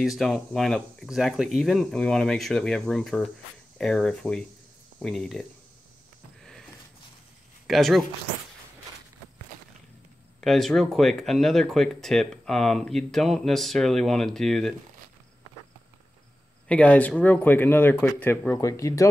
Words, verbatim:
These don't line up exactly even, and we want to make sure that we have room for error if we, we need it. Guys, real, guys, real quick, another quick tip. Um, you don't necessarily want to do that. Hey guys, real quick, another quick tip, real quick. You don't